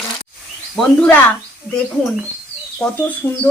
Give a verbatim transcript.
বন্ধুরা দেখুন কত সুন্দর